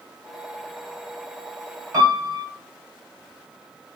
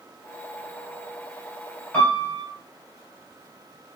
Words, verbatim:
(no speech)